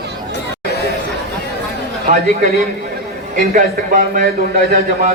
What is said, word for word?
हाजी कलीम इनका इस्तकबाल में डोंडाचा जमात